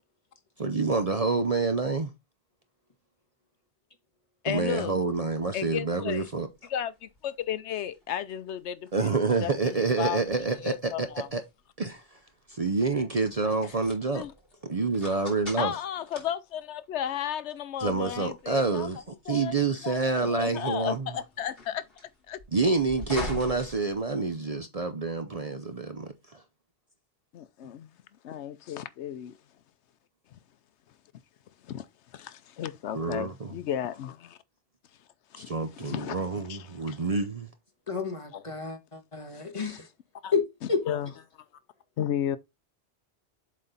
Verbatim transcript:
So you want the whole man name? And man, look, whole name. I said backwards as fuck. You gotta be quicker than that. I just looked at the picture. See, you ain't catch on from the jump. You was already lost. Uh-uh, because I'm sitting up here hiding the mother. Oh, he do sound like him. You ain't even catch when I said, man, I need to just stop damn playing so that much. Mm-mm. I ain't catch that either. It's okay. Girl, you got me. Something wrong with me. Oh my God. Yeah. Yeah.